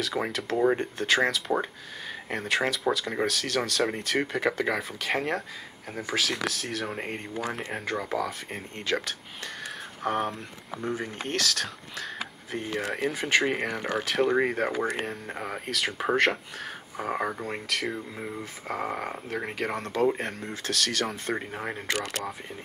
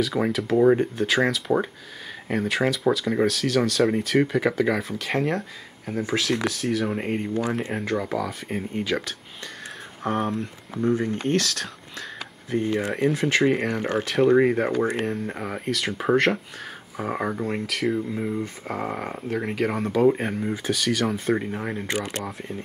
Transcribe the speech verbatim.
is going to board the transport, and the transport's going to go to C Zone seventy-two, pick up the guy from Kenya, and then proceed to C Zone eighty-one and drop off in Egypt. Um, moving east, the uh, infantry and artillery that were in uh, eastern Persia uh, are going to move, uh, they're going to get on the boat and move to C Zone thirty-nine and drop off in